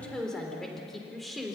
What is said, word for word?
toes under it to keep your shoes